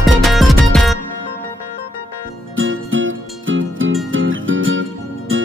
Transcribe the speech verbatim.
(no speech)